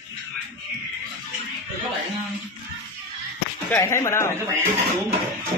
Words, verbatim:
Các bạn các bạn thấy mình không?